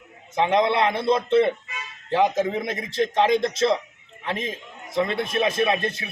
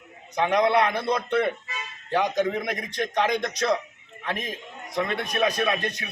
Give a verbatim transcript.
सांगावाला आनंद वाटतोय या करवीर नगरीचे कार्याध्यक्ष आणि संवेदनशील असे राजेश